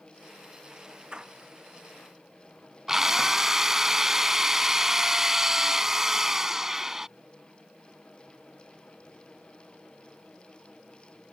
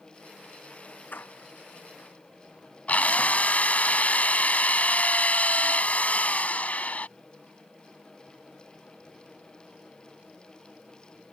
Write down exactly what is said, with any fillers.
(no speech)